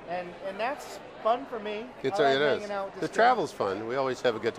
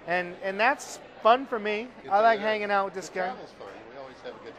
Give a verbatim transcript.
And and that's fun for me. It's I like a, hanging out with this. The guy. Travel's fun. We always have a good time.